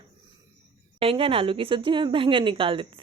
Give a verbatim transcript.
बैंगन आलू की सब्जी में बैंगन निकाल देते